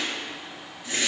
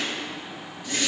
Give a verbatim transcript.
(no speech)